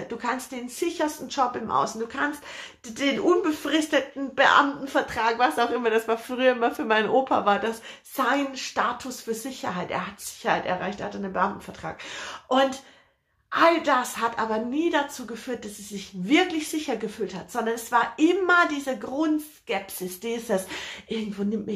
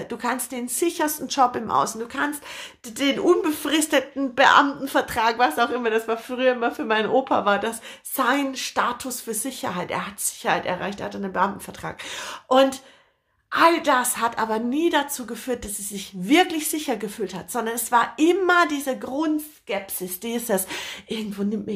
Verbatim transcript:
Du kannst den sichersten Job im Außen, du kannst den unbefristeten Beamtenvertrag, was auch immer, das war früher immer für meinen Opa, war das sein Status für Sicherheit. Er hat Sicherheit erreicht, er hatte einen Beamtenvertrag. Und all das hat aber nie dazu geführt, dass sie sich wirklich sicher gefühlt hat, sondern es war immer diese Grundskepsis, dieses, irgendwo nimmt mir